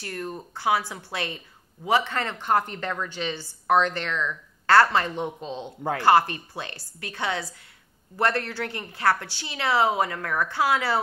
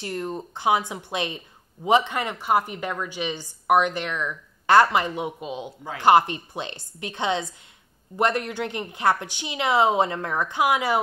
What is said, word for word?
to contemplate what kind of coffee beverages are there at my local right. coffee place. Because whether you're drinking a cappuccino, an Americano,